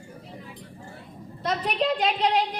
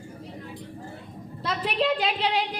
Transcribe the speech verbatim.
तब से क्या चैट कर रहे थे?